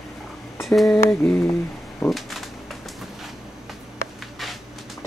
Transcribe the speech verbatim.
Tiggy. Whoop.